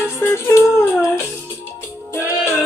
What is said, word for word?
(no speech)